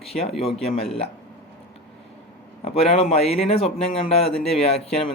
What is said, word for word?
വ്യാഖ്യ യോഗ്യമല്ല. അപ്പോൾ ഒരാൾ മയിലിനെ സ്വപ്നം കണ്ടാൽ അതിൻ്റെ വ്യാഖ്യാനം